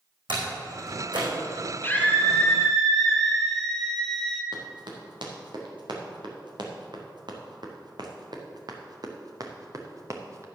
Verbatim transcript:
(no speech)